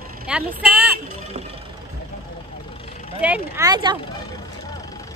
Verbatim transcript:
यहाँ miss ten आ जाओ।